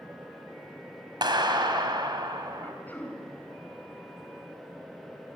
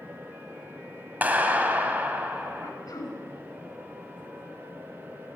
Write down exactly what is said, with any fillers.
(no speech)